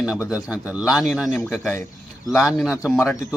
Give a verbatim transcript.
बद्दल सांगतात. ला निना नेमकं काय? ला निनाचं मराठीतून